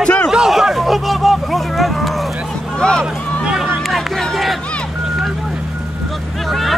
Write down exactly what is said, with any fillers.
Two. Go, go, go, go, go. Close your head. Go.